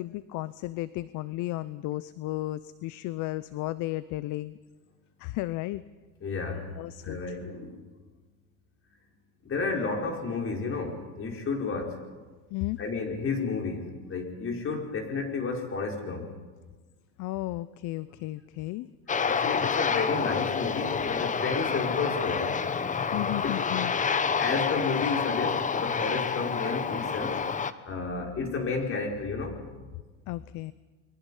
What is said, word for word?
will be concentrating only on those words, visuals, what they are telling, right? That Yeah, was so right. true. There are a lot of movies, you know, you should watch. I Hmm? mean, his movies. Like, you should definitely watch Forrest Gump. Oh, okay, okay, okay. It's a, it's a very nice movie with a very simple story. As the movie suggests, the Forrest Gump name itself, uh, it's the main character, you know. Okay.